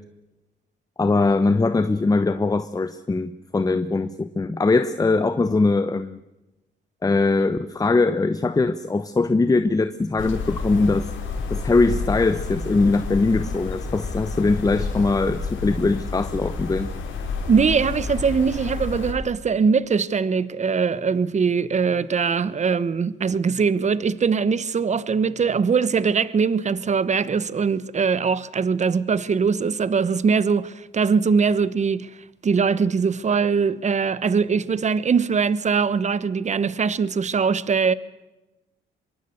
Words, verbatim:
Aber man hört natürlich immer wieder Horror-Stories von, von den Wohnungssuchen. Aber jetzt äh, auch mal so eine äh, Frage. Ich habe jetzt auf Social Media die letzten Tage mitbekommen, dass, dass Harry Styles jetzt irgendwie nach Berlin gezogen ist. Hast, hast du den vielleicht schon mal zufällig über die Straße laufen sehen? Nee, habe ich tatsächlich nicht. Ich habe aber gehört, dass der in Mitte ständig äh, irgendwie äh, da ähm, also gesehen wird. Ich bin halt nicht so oft in Mitte, obwohl es ja direkt neben Prenzlauer Berg ist und äh, auch also da super viel los ist. Aber es ist mehr so, da sind so mehr so die die Leute, die so voll, äh, also ich würde sagen Influencer und Leute, die gerne Fashion zur Schau stellen.